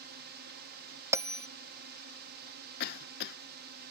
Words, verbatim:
(no speech)